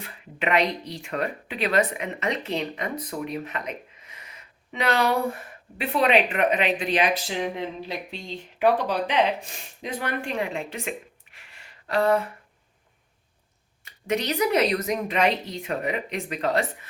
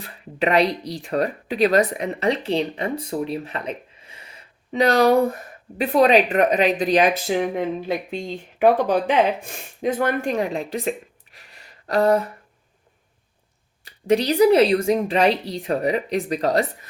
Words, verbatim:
dry ether to give us an alkane and sodium halide. Now, before I dr- write the reaction and like we talk about that, there's one thing I'd like to say. Uh, the reason we are using dry ether is because